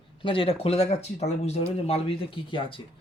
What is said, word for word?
ঠিক আছে, এটা খুলে দেখাচ্ছি, তাহলে বুঝতে পারবেন যে মালবেরিতে কী কী আছে।